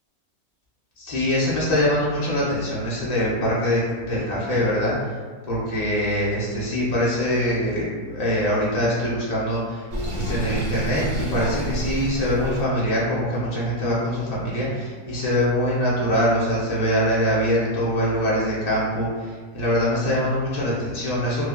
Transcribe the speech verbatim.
Sí, ese me está llamando mucho la atención, ese del Parque de- del Café, ¿verdad? Porque este sí parece, eh, ahorita estoy buscando este, en el internet y parece que sí se ve muy familiar, como que mucha gente va con su familia y se ve muy natural, o sea, se ve al aire abierto, hay lugares de campo y la verdad me está llamando mucho la atención. Eso